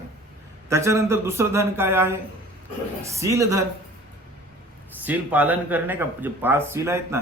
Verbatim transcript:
त्याच्यानंतर दुसरं धन काय आहे? सील धन. सील पालन करणे का, म्हणजे पाच सील आहेत ना,